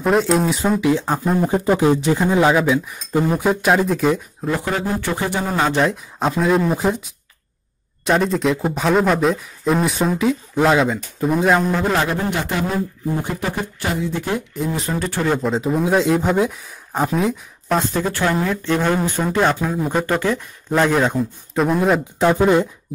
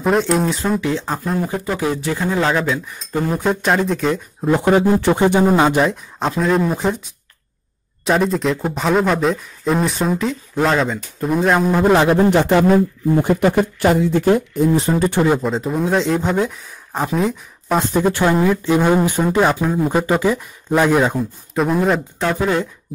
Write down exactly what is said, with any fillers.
তারপরে এই মিশ্রণটি আপনার মুখের ত্বকে যেখানে লাগাবেন তো মুখের চারিদিকে লক্ষ্য রাখবেন চোখে যেন না যায়। আপনার এই মুখের চারিদিকে খুব ভালোভাবে এই মিশ্রণটি লাগাবেন। তো বন্ধুরা এমনভাবে লাগাবেন যাতে আপনার মুখের ত্বকের চারিদিকে এই মিশ্রণটি ছড়িয়ে পড়ে। তো বন্ধুরা এইভাবে আপনি পাঁচ থেকে ছয় মিনিট এইভাবে মিশ্রণটি আপনার মুখের ত্বকে লাগিয়ে রাখুন। তো বন্ধুরা তারপরে